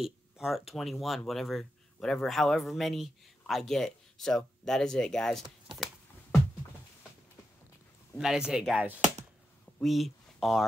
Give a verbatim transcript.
part twenty-one, whatever, whatever, however many I get. So, that is it, guys. That is it, guys. We are...